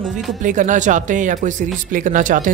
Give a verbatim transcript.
movie को play करना चाहते हैं या कोई सीरीज़ प्ले करना चाहते हैं